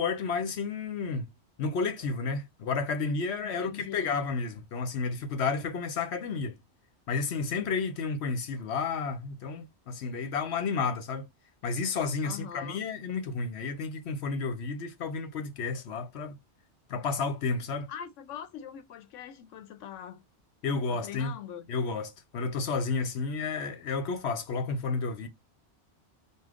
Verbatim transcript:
esporte mais assim no coletivo, né? Agora a academia era, era o que Entendi. pegava mesmo. Então, assim, minha dificuldade foi começar a academia. Mas assim, sempre aí tem um conhecido lá, então, assim, daí dá uma animada, sabe? Mas ir sozinho, assim, pra mim Aham. é, é muito ruim. Aí eu tenho que ir com fone de ouvido e ficar ouvindo podcast lá pra, pra passar o tempo, sabe? Ah, você gosta de ouvir podcast enquanto você tá Eu gosto, hein? treinando? Eu gosto. Quando eu tô sozinho, assim, é, é o que eu faço. Coloco um fone de ouvido.